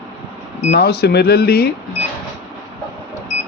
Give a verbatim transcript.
Now similarly